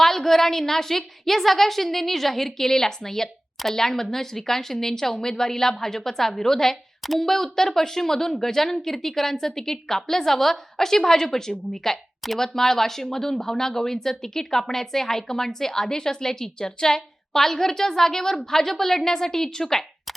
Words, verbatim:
पालघर आणि नाशिक या जागा शिंदेंनी जाहीर केलेल्याच नाहीयेत. कल्याणमधनं श्रीकांत शिंदेंच्या उमेदवारीला भाजपचा विरोध आहे. मुंबई उत्तर पश्चिम मधून गजानन कीर्तीकरांचं तिकीट कापलं जावं अशी भाजपची भूमिका आहे. यवतमाळ वाशिम मधून भावना गवळींचं तिकीट कापण्याचे हायकमांडचे आदेश असल्याची चर्चा आहे. पालघरच्या जागेवर भाजप लढण्यासाठी इच्छुक आहे.